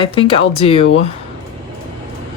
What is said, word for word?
I think I'll do